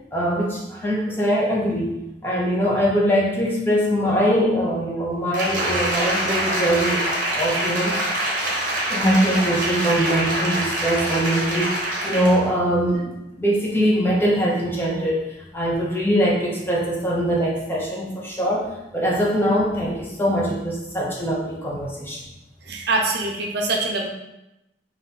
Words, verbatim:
uh, which one hundred percent I agree. And you know, I would like to express my, uh, you know, my uh, my journey of you know handling social conflict, stress, and injury. You know, um, basically mental health in general. I would really like to express this on the next session for sure. But as of now, thank you so much. It was such a lovely conversation. Absolutely, it was such a